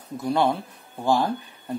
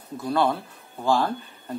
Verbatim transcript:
গুণন ওয়ান